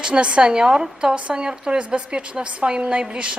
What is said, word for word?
Senior to senior, który jest bezpieczny w swoim najbliższym